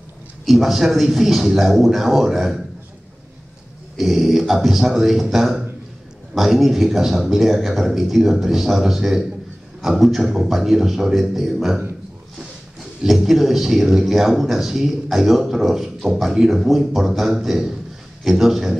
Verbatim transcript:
Y va a ser difícil aún ahora, eh, a pesar de esta magnífica asamblea que ha permitido expresarse a muchos compañeros sobre el tema, les quiero decir de que aún así hay otros compañeros muy importantes que no se han